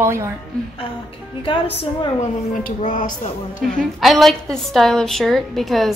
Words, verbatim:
Polly Mart. Oh, okay. We got a similar one when we went to Ross that one time. Mm-hmm. I like this style of shirt because